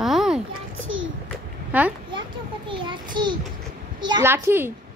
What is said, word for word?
হ্যাঁ লাঠি